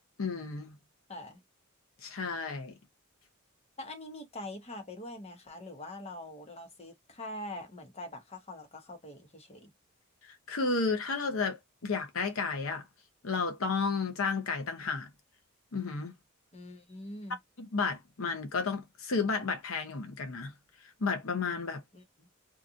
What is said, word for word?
อืมค่ะใช่แล้วอันนี้มีไกด์พาไปด้วยไหมคะหรือว่าเราเราซื้อแค่เหมือนจ่ายบัตรเข้าเขาแล้วก็เข้าไปเฉยคือถ้าเราจะอยากได้ไก่อะเราต้องจ้างไก่ต่างหากอือหือๆอืมบัตรมันก็ต้องซื้อบัตรบัตรแพงอยู่เหมือนกันนะบัตรประมาณแบบอืม